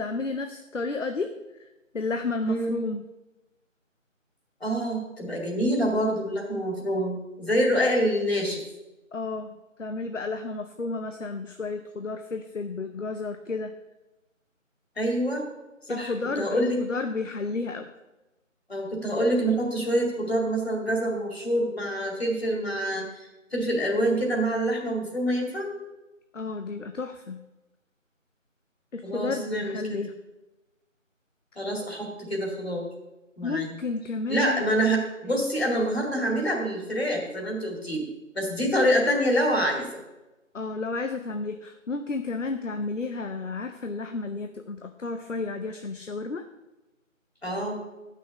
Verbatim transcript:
تعملي نفس الطريقة دي للحمة إمم. المفرومة. آه، بتبقى جميلة برضه باللحمة المفرومة، زي الرقاق الناشف. آه، تعملي بقى لحمة مفرومة مثلًا بشوية خضار، فلفل، بالجزر كده. أيوه، صح كنت الخضار هاقول لِك الخضار بيحلّيها أوي. آه، كنت هاقول لِك نحط شوية خضار مثلًا جزر مبشور مع فلفل مع فلفل ألوان كده مع اللحمة المفرومة ينفع؟ آه، دي يبقى تحفة. الخضار خلاص نعمل بيحلّيها. كده. خلاص أحط كده خضار معاها. ممكن كمان لأ، ما أنا ه بُصّي أنا النهارده هاعملها بالفراخ زي ما أنتِ قُلتِ لي، بس دي طريقة تانية لو عايزة. آه، لو عايزة تعمليها، ممكن كمان تعمليها عارفة اللحمة اللي هي بتبقى متقطّعة رفيّع دي عشان الشاورما؟ آه.